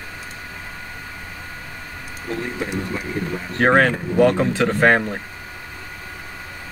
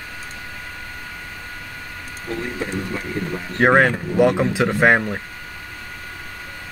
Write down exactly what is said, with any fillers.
You're in. Welcome to the family.